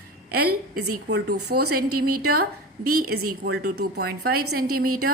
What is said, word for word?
L is equal to four centimeter, B is equal to two point five centimeter.